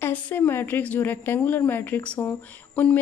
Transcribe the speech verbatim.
ऐसे मैट्रिक्स जो rectangular matrix हों उनमें